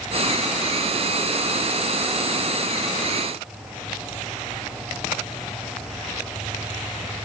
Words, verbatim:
(no speech)